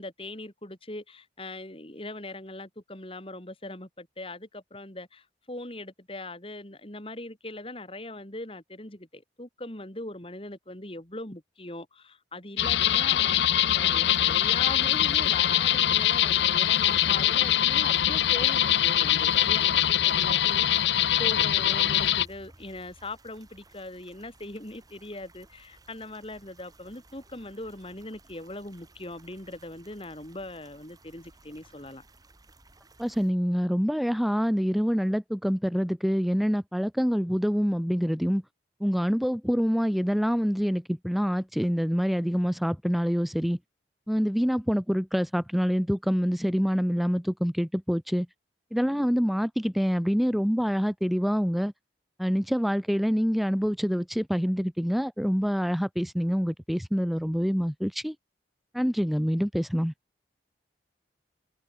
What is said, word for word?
இந்த தேநீர் குடிச்சு, அ இரவு நேரங்கள்லாம் தூக்கம் இல்லாம ரொம்ப சிரமப்பட்டு, அதுக்கப்புறம் இந்த ஃபோன் எடுத்துட்டு அது இந்த இந்த மாரி இருக்கையில தான் நெறைய வந்து நான் தெரிஞ்சுக்கிட்டேன். தூக்கம் வந்து ஒரு மனிதனுக்கு வந்து எவ்ளோ முக்கியம். அது இல்லாட்டினா அ எல்லா நோயுமே வராத நோயெல்லாம் வந்துரும். ஏன்னா நான் காலையில உண்மையா அவ்ளோ கோவம் எனக்கு வரும். அந்த சரியான தூக்கம் இல்லாட்டி கோபம் வரும். எனக்கு இது எ சாப்பிடவும் பிடிக்காது. என்ன செய்யும்னே தெரியாது. அந்த மாரிலாம் இருந்தது. அப்ப வந்து தூக்கம் வந்து ஒரு மனிதனுக்கு எவ்வளவு முக்கியம் அப்படின்றத வந்து நான் ரொம்ப வந்து தெரிஞ்சுக்கிட்டேன்னே சொல்லலாம். சிறப்பா சொன்னீங்க. ரொம்ப அழகா அந்த இரவு நல்ல தூக்கம் பெறுறதுக்கு என்னென்ன பழக்கங்கள் உதவும் அப்படிங்கிறதையும், உங்க அனுபவபூர்வமா எதெல்லாம் வந்து எனக்கு இப்படிலாம் ஆச்சு. இந்த இது மாரி அதிகமா சாப்பிட்டனாலயோ சரி, அ இந்த வீணா போன பொருட்கள சாப்பிட்டனாலயும் தூக்கம் வந்து செரிமானம் இல்லாம தூக்கம் கெட்டு போச்சு. இதெல்லாம் நான் வந்து மாத்திக்கிட்டேன் அப்படின்னு ரொம்ப அழகா தெளிவா உங்க அ நிஜ வாழ்க்கையில நீங்க அனுபவிச்சத வச்சு பகிர்ந்துக்கிட்டீங்க. ரொம்ப அழகா பேசுனீங்க. உங்ககிட்ட பேசுனதுல ரொம்பவே மகிழ்ச்சி. நன்றிங்க. மீண்டும் பேசலாம்.